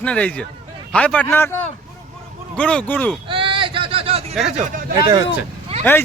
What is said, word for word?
এই যে hi partner গুরু গুরু দেখেছো এটা হচ্ছে এই